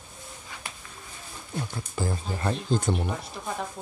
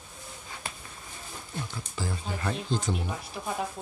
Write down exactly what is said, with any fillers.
分かったよ。はい、いつもの。